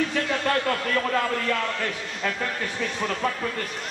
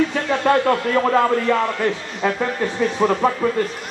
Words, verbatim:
Zet dat uit als de jonge dame die jarig is. En Femke Smits voor de plakpunters.